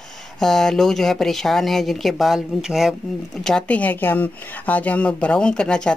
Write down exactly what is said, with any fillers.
लोग जो है परेशान हैं, जिनके बाल जो है चाहते हैं कि हम आज हम ब्राउन करना चाहते